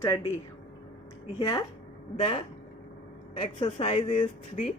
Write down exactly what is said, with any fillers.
study. Here the exercise is three.